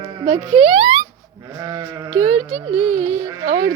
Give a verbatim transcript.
Bakın. Gördünüz. Orada.